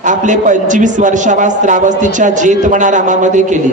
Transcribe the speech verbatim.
आपले पंचवीस वर्षावा श्रावस्तीच्या जेतवना रामामध्ये केली।